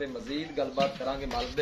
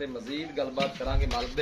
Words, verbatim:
मजीद गलबात करांगे मालिक